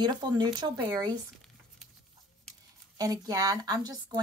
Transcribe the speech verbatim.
Beautiful neutral berries. And again, I'm just going